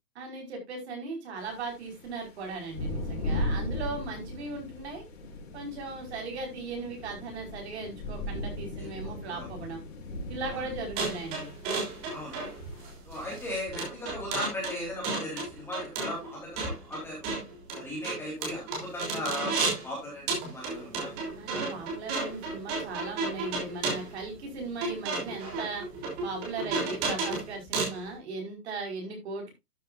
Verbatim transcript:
అని చెప్పేసని చాలా బాగా తీస్తున్నారు కూడానండి నిజంగా. అందులో మంచివి ఉంటున్నాయి. కొంచెం సరిగా తీయనివి కథను సరిగా ఎంచుకోకుండా తీసినవేమో ఫ్లాప్ అవ్వడం. ఇలా కూడా జరుగుతున్నాయండి. అయితే వ్యక్తిగత ఉదాహరణ అంటే ఏదైనా సినిమాలు కూడా అంటే రీమేక్ అయిపోయి అద్భుతంగా పాపులర్ అయిన సినిమాలు ఉంటాయి. పాపులర్ అయిన సినిమా చాలా ఉన్నాయండి. మన 'కల్కి' సినిమా ఈ మధ్యన ఎంత పాపులర్ అయింది. ప్రభాస్ గారి సినిమా ఎంత ఎన్ని కోట్లు